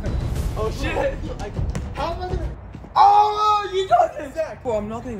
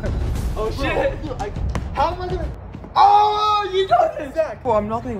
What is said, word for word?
Oh shit! How am I gonna? Oh, you got it! Well, I'm not paying.